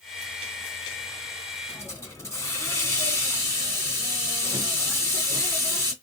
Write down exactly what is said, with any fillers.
(no speech)